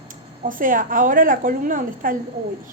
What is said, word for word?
O sea, ahora la columna donde está el... Uy,